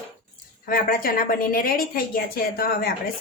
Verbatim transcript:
હવે આપણા ચના બનીને રેડી થઈ ગયા છે, તો હવે આપણે